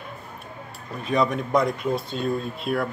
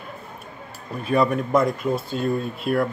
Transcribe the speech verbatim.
If you have anybody close to you, you care about,